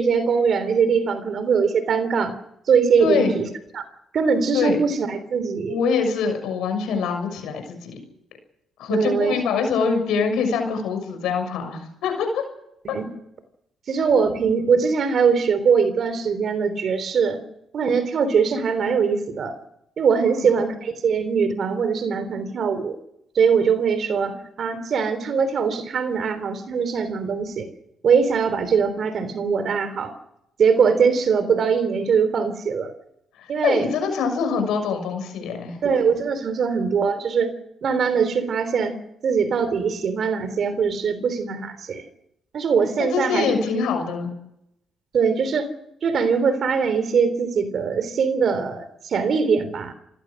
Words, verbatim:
一些公园那些地方可能会有一些单杠，做一些引体向上，根本支撑不起来自己。我也是，我完全拉不起来自己，我就不明白为什么别人可以像个猴子这样爬。其实我平我之前还有学过一段时间的爵士，我感觉跳爵士还蛮有意思的，因为我很喜欢看一些女团或者是男团跳舞，所以我就会说啊，既然唱歌跳舞是他们的爱好，是他们擅长的东西，我也想要把这个发展成我的爱好。结果坚持了不到一年就又放弃了，因为你真的尝试很多种东西耶。对，我真的尝试了很多，就是慢慢的去发现自己到底喜欢哪些或者是不喜欢哪些。但是我现在还也挺好的。对，就是就感觉会发展一些自己的新的潜力点吧。